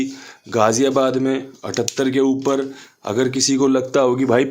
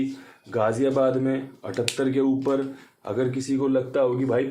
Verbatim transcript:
गाज़ियाबाद में अठहत्तर के ऊपर। अगर किसी को लगता हो कि भाई